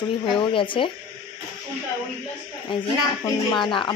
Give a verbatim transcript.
পুরি হয়েও গেছে। এই যে এখন মা না